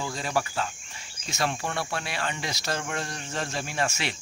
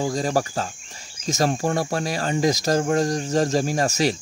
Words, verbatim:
वगैरे बघता की संपूर्णपणे अनडिस्टर्ब्ड जर जमीन असेल